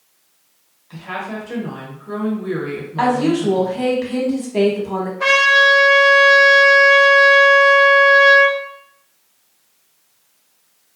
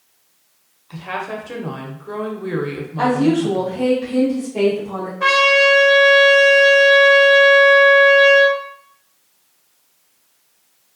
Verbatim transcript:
At half after nine, growing weary of As mumbling usual, company. Hay pinned his faith upon the